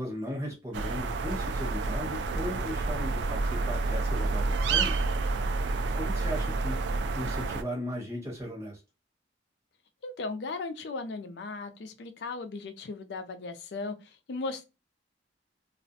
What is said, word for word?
não respondendo com sinceridade ou deixarem de participar dessas avaliações, como você acha que incentivar um agente a ser honesto? Então, garantir o anonimato, explicar o objetivo da avaliação e mostrar